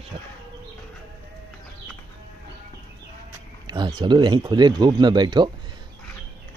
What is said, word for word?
हाँ चलो यहीं खुले धूप में बैठो,